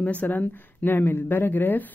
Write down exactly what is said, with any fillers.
مثلا نعمل باراجراف